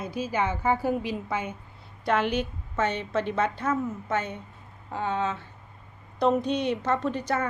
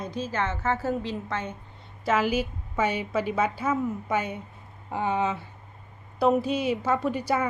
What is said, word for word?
ที่จะค่าเครื่องบินไปจาริกไปปฏิบัติธรรมไปตรงที่พระพุทธเจ้า